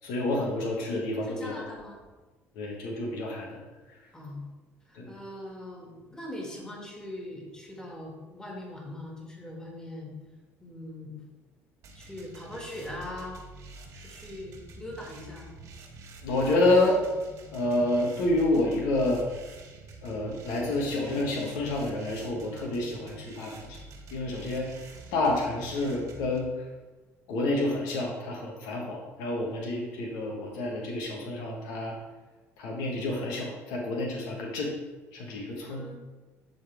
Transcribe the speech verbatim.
所以我很多时候去的地方在都比较加拿大吗？对，就就比较寒冷。啊，对。呃，那你喜欢去去到外面玩吗？就是外面，嗯，去跑跑雪啊，出去溜达一下。我觉得，呃，对于我一个呃来自小镇小村上的人来说，我特别喜欢去大城市，因为首先大城市跟国内就很像，它很繁华。然后我们这这个我在的这个小村上，它它面积就很小，在国内这算个镇，甚至一个村。